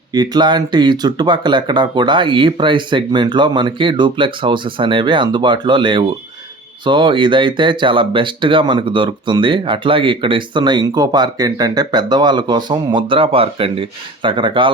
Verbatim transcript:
ఇట్లాంటి చుట్టుపక్కల ఎక్కడా కూడా ఈ ప్రైస్ సెగ్మెంట్లో మనకి డూప్లెక్స్ హౌసెస్ అనేవి అందుబాటులో లేవు. సో ఇదైతే చాలా బెస్ట్గా మనకు దొరుకుతుంది. అట్లాగే ఇక్కడ ఇస్తున్న ఇంకో పార్క్ ఏంటంటే పెద్దవాళ్ళ కోసం ముద్రా పార్క్ అండి. రకరకాల